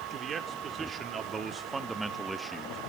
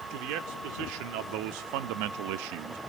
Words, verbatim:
To the exposition of those fundamental issues.